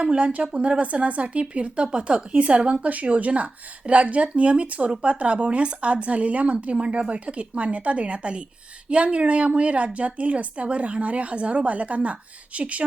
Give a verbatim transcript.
मुलांच्या पुनर्वसनासाठी फिरतं पथक ही सर्वंकष योजना राज्यात नियमित स्वरूपात राबवण्यास आज झालेल्या मंत्रिमंडळ बैठकीत मान्यता देण्यात आली। या निर्णयामुळे राज्यातील रस्त्यावर राहणाऱ्या हजारो बालकांना शिक्षण